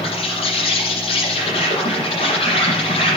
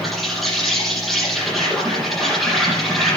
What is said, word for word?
(no speech)